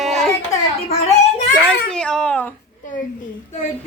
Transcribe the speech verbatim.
thirty. thirty. Oh. thirty. thirty.